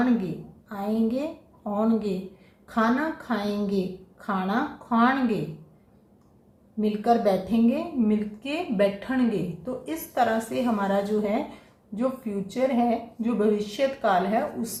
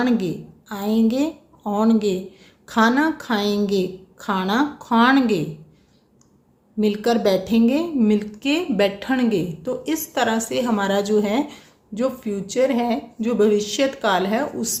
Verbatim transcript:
खाएंगे, आएंगे आउणगे, खाना खाएंगे, खाना खाणगे, मिलकर बैठेंगे, मिलके बैठणगे। तो इस तरह से हमारा जो है जो फ्यूचर है, जो भविष्यत काल है, उस